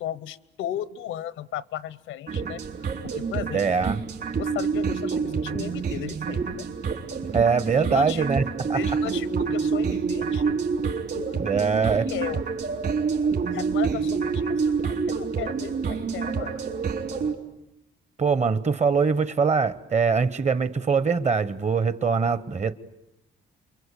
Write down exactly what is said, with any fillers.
jogos todo ano para placas diferentes, né? Porque, por exemplo, é. você sabe que eu só tive esse time M D desde sempre, né? É verdade, né? Desde o notebook eu sou M D. É. Mas eu sou eu quero ver. Pô, mano, tu falou e eu vou te falar. É, antigamente tu falou a verdade. Vou retornar. Re...